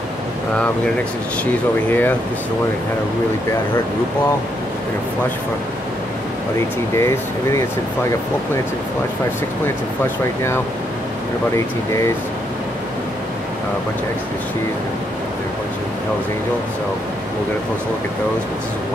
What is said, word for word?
Um, we got an extra cheese over here. This is the one that had a really bad hurt root ball. It's been in flush for about eighteen days. Everything is in flush. I got four plants in flush, five, six plants in flush right now. In about eighteen days. Uh, a bunch of Exodus cheese and, and a bunch of Hell's Angel. So we'll get a closer look at those. But this is